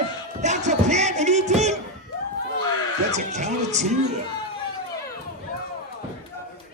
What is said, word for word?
That's a plant of eating. That's a count of two.